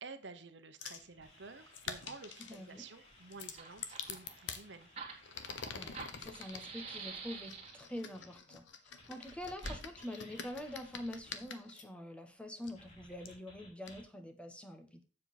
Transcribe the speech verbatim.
aide à gérer le stress et la peur et rend l'hospitalisation moins isolante et plus humaine. Ça, c'est un aspect qui, je trouve, est très important. En tout cas, là, franchement, tu m'as donné pas mal d'informations hein, sur euh, la façon dont on pouvait améliorer le bien-être des patients à l'hôpital.